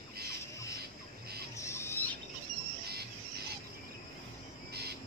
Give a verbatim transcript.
(no speech)